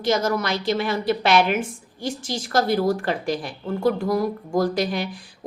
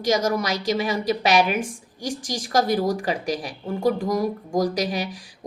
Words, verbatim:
कि अगर वो मायके में है उनके पेरेंट्स इस चीज़ का विरोध करते हैं, उनको ढोंग बोलते हैं,